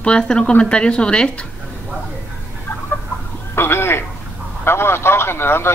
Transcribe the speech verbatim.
¿Puede hacer un comentario sobre esto? Pues bien, hemos estado generando